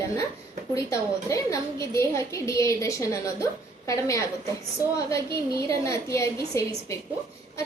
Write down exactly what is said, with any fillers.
ಕುಡಿತಾ ಹೋದ್ರೆ ನಮ್ಗೆ ದೇಹಕ್ಕೆ ಡಿಹೈಡ್ರೇಷನ್ ಅನ್ನೋದು ಕಡಿಮೆ ಆಗುತ್ತೆ. ಸೊ ಹಾಗಾಗಿ ನೀರನ್ನ ಅತಿಯಾಗಿ ಸೇವಿಸಬೇಕು.